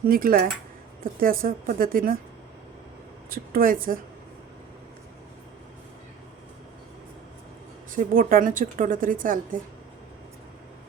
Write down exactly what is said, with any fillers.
निघला आहे तर ते असं पद्धतीनं चिकटवायचं. असे बोटानं चिकटवलं तरी चालते.